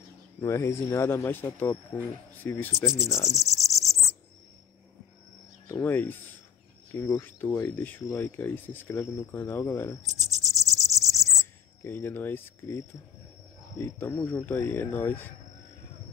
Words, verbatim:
Não é resinada, mas tá top com o serviço terminado. Então é isso. Quem gostou aí, deixa o like aí, se inscreve no canal, galera. Quem ainda não é inscrito. E tamo junto aí, é nóis.